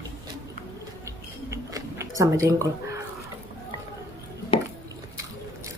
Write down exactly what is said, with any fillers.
sama jengkol.